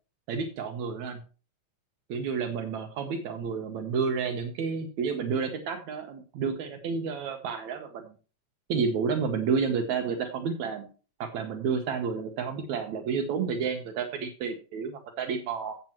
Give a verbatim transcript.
phải biết chọn người đó anh. Kiểu như là mình mà không biết chọn người mà mình đưa ra những cái kiểu như mình đưa ra cái task đó, đưa cái cái ờ, bài đó mà mình, cái nhiệm vụ đó mà mình đưa cho người ta, người ta không biết làm, hoặc là mình đưa sai người là người ta không biết làm, là kiểu như tốn thời gian người ta phải đi tìm hiểu hoặc người ta đi mò